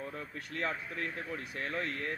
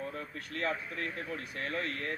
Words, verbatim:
और पिछली अठ तरीक ते घोड़ी सेल हुई है